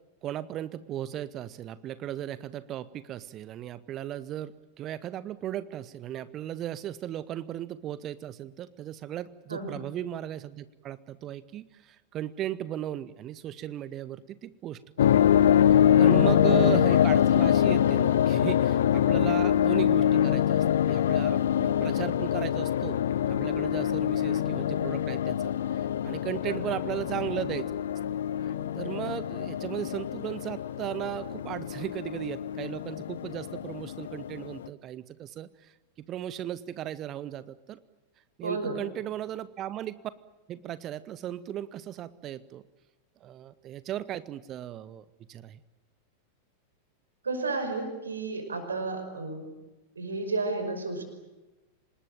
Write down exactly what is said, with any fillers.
कोणापर्यंत पोहोचायचं असेल, आपल्याकडं जर एखादा टॉपिक असेल आणि आपल्याला जर किंवा एखादं आपलं प्रोडक्ट असेल आणि आपल्याला जर असे असतं लोकांपर्यंत पोहोचायचं असेल, तर त्याचा सगळ्यात जो हां, हां. प्रभावी मार्ग आहे सध्याच्या काळातला तो आहे की कंटेंट बनवणे आणि सोशल मीडियावरती ती पोस्ट करणे. पण मग अ, एक अडचण अशी येते ना, की आपल्याला दोन्ही गोष्टी करायच्या असतात, की आपल्या प्रचार पण करायचा असतो, आपल्याकडे ज्या सर्व्हिसेस किंवा जे प्रोडक्ट आहेत त्याचा आणि कंटेंट पण आपल्याला चांगलं द्यायचं असतं. तर मग याच्यामध्ये संतुलन साधताना खूप अडचणी कधी-कधी येतात. काही लोकांचं खूपच जास्त प्रमोशनल कंटेंट बनतं, काहींचं कसं, की प्रमोशनच ते करायचं राहून जातात. तर नेमकं बरोबर. कंटेंट बनवताना प्रामाणिकपणा आणि प्रचार यातला संतुलन कसा साधता येतो? अ, तर याच्यावर काय तुमचा अ, विचार आहे? कसं आहे, की आता अ, हे जे आहे ना सोशल